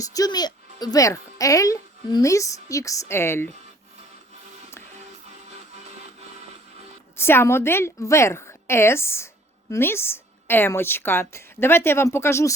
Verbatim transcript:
В костюмі верх L, низ ікс ель. Ця модель верх S, низ емочка. Давайте я вам покажу